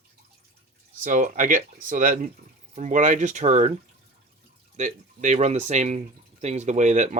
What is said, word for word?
So I get so that from what I just heard, they they run the same things the way that